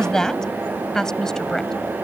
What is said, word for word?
Is that? Asked Mister Brett.